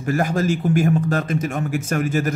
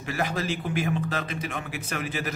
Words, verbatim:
باللحظة اللي يكون بها مقدار قيمة الأوميجا تساوي لجذر